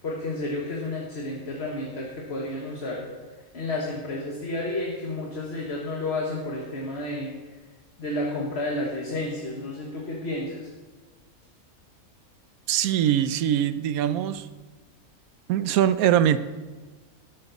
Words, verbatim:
porque en serio que es una excelente herramienta que podrían usar en las empresas día a día y que muchas de ellas no lo hacen por el tema de, de la compra de las licencias. No sé tú qué piensas. Sí, sí, digamos, son herramientas.